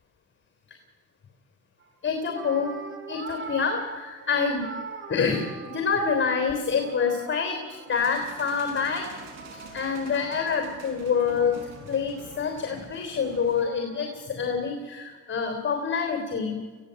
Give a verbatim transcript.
Ethiopia, Ethiopia, I did not realize it was quite that far back, and the Arab world played such a crucial role in its early uh, popularity.